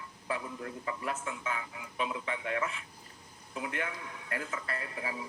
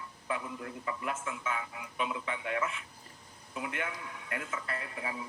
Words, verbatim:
tahun dua ribu empat belas tentang pemerintahan daerah. Kemudian ini terkait dengan